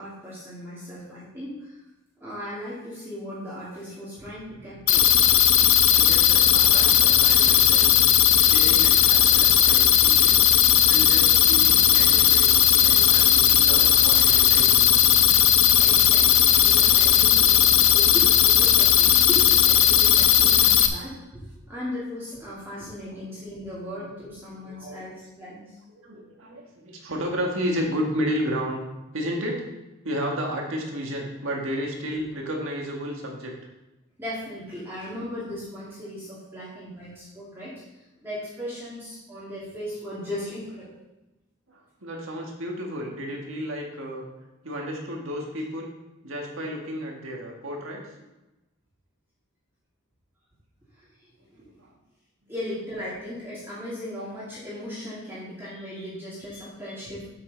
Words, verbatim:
art person myself, I think. Uh, I like to see what the artist was trying to capture. Yes, sir. Sometimes I find myself staring at abstract paintings and just feeling meditative, like I'm looking at a point inside me. Exactly. Yes, I think photography actually captures that. And it was uh, fascinating seeing the world through someone else's lens. Photography is a good middle ground, isn't it? You have the artist vision, but there is still recognizable subject. Definitely. I remember this one series of black and white portraits. The expressions on their face were just incredible. That sounds beautiful. Did you feel like uh, you understood those people just by looking at their uh, portraits? A little, I think. It's amazing how much emotion can be conveyed with just a subtle shift